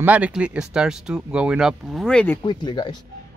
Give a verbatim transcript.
automatically it starts to going up really quickly, guys.